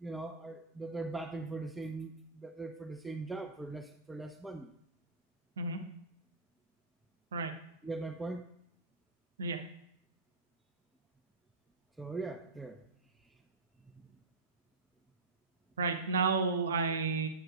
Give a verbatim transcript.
you know, are that they're batting for the same that they're for the same job for less for less money. Mm-hmm. Right. You get my point? Yeah. So yeah, there. Right. Now I